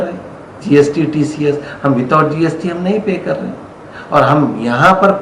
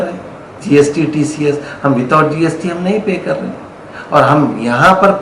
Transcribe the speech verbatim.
GST, TCS हम without GST हम नहीं पे कर रहे हैं और हम यहाँ पर